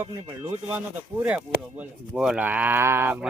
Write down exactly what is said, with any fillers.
લૂંટવાનો તો પૂરેપૂરો બોલો બોલો. આ